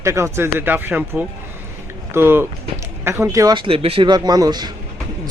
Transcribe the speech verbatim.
টাকা হচ্ছে যে ডাভ শ্যাম্পু। তো এখন কেউ আসলে বেশিরভাগ মানুষ